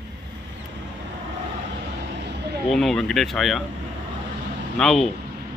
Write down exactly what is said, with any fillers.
ಓಂ ನಮೋ ವೆಂಕಟೇಶಾಯ. ನಾವು